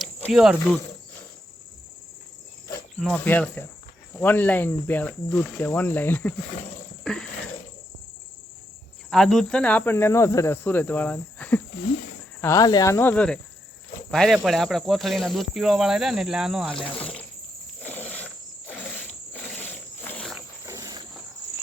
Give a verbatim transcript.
Pure દૂધ નો ભેળ છે, online ભેળ દૂધ છે ઓનલાઈન. આ દૂધ છે ને આપણને ન જરે સુરતવાળાને. હા લે આ ન જરે, ભારે પડે. આપણે કોથળીના દૂધ પીવાવાળા રહ્યા ને એટલે આ ન હાલે આપણે.